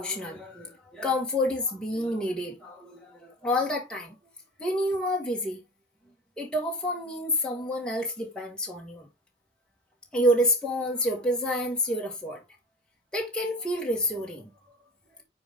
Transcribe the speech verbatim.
emotional. Comfort is being needed all the time. When you are busy, it often means someone else depends on you. Your response, your presence, your effort. That can feel reassuring.